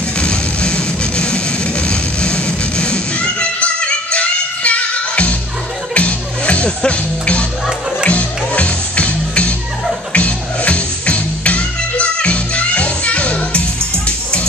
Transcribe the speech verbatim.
(no speech)